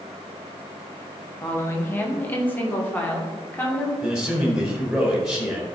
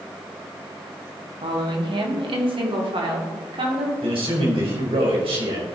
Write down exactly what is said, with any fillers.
Following him in single file come the... And assuming the heroic Qian